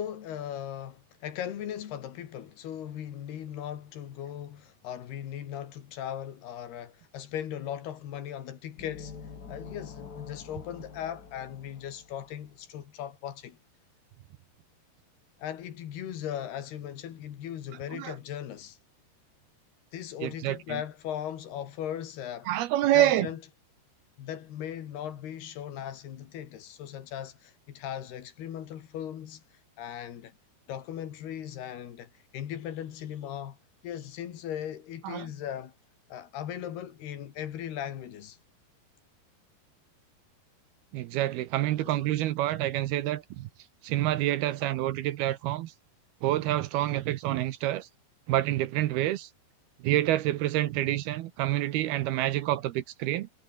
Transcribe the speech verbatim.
uh, a convenience for the people, so we need not to go, or we need not to travel, or uh, uh, spend a lot of money on the tickets. Uh, yes, we just open the app and we just starting to start watching. And it gives, uh, as you mentioned, it gives a variety of genres. These O T T Exactly. platforms offers uh, content that may not be shown as in the theaters. So, such as it has experimental films and documentaries and independent cinema. Yes, since uh, it is uh, uh, available in every languages. Exactly. Coming to conclusion part, I can say that cinema theaters and O T T platforms both have strong effects on youngsters, but in different ways. Theaters represent tradition, community, and the magic of the big screen,